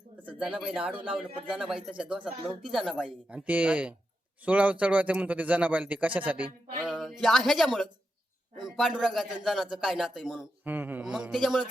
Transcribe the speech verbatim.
तसं जनाबाईने आडू लावलं, पण जनाबाई तशा दोषात नव्हती जनाबाई. आणि ते सोळाव चढवायचं म्हणत होते जनाबाईला, ते कशासाठी? ह्याच्यामुळेच पांडुरंगाचं जनाचं काय नातं आहे म्हणून, मग त्याच्यामुळे